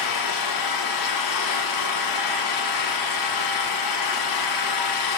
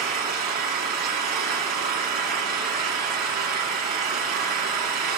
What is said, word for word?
(no speech)